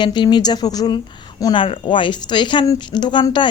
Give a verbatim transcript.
বিএনপির মির্জা ফখরুল ওনার ওয়াইফ। তো এখান দোকানটা